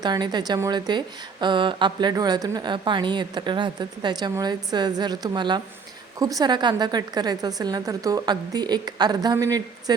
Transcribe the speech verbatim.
आणि त्याच्यामुळे ते आपल्या डोळ्यातून पाणी येत राहतं. त्याच्यामुळेच जर तुम्हाला खूप सारा कांदा कट करायचा असेल ना तर तो अगदी एक अर्धा मिनिट जर